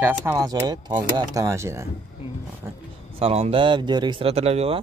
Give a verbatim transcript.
Gaz hammasi joyida, toza avtomashina. Salonda video registratorlar yo'q.